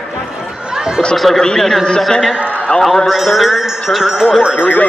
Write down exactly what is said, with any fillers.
Looks like Urbina is in second, Alvarez third, turn fourth. Here we go.